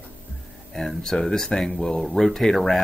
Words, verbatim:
And so this thing will rotate around